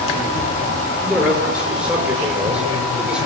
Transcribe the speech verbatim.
The reference to subject clause